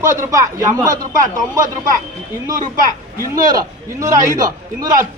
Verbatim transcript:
ಇಪ್ಪತ್ತು ರೂಪಾಯಿ, ಎಂಬತ್ತು ರೂಪಾಯಿ, ತೊಂಬತ್ತು ರೂಪಾಯಿ, ಇನ್ನೂರು ರೂಪಾಯಿ, ಇನ್ನೂರು, ಇನ್ನೂರ ಐದು, ಇನ್ನೂರ ಹತ್ತು.